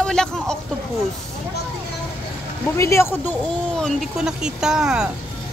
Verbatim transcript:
Wala kang octopus. Bumili ako doon. Hindi ko nakita.